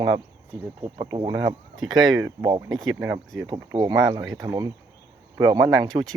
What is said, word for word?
ครับที่จะทุบประตูนะครับที่เคยบอกในคลิปนะครับที่จะทุบประตูมาเราเห็นถนนเพื่อมานั่งชิว